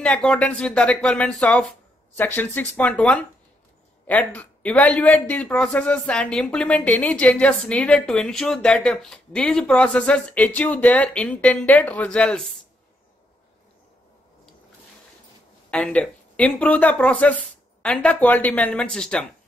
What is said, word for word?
In accordance with the requirements of section six point one, evaluate these processes and implement any changes needed to ensure that these processes achieve their intended results, and improve the process and the quality management system.